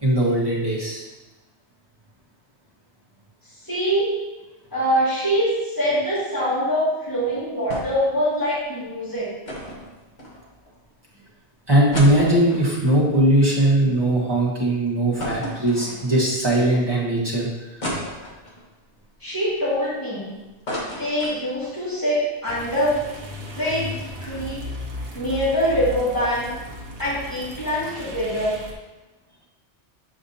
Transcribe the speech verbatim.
in the olden days. See, uh, she said the sound of flowing water was like music. And imagine if no pollution, no honking, no factories, just silent and nature. She told me they used to sit under big tree near the river bank and eat lunch together.